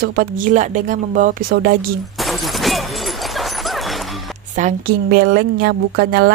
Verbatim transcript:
psikopat gila dengan membawa pisau daging. Saking belengnya bukannya